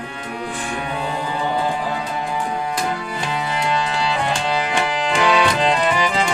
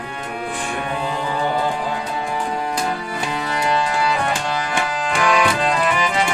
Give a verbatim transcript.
(no speech)